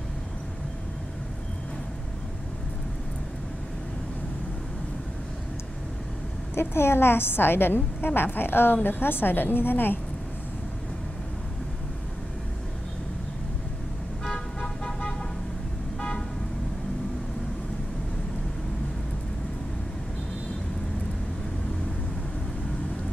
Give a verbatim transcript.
Tiếp theo là sợi đỉnh, các bạn phải ôm được hết sợi đỉnh như thế này.